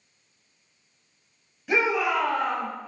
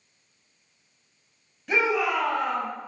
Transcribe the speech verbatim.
Hooah!